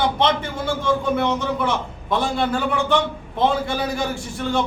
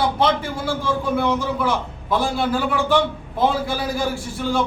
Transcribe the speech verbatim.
Party ఉన్నంత వరకు మేమందరం కూడా బలంగా నిలబడతాం. పవన్ కళ్యాణ్ గారికి శిష్యులుగా